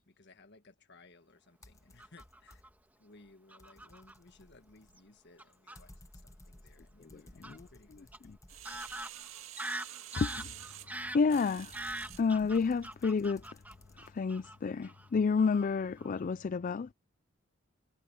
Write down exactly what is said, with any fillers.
because I had like a trial or something, and we were like, well, we should at least use it, and we watched something there, and it was, it was pretty good. Yeah, uh, they have pretty good things there. Do you remember what was it about?